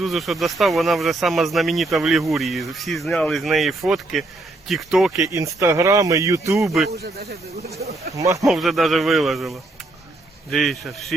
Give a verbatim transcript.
Зузу, що достав, вона вже сама знаменита в Лігурії. Всі зняли з неї фотки, тіктоки, інстаграми, ютуби. Мама вже навіть виложила. Дивіться, всі.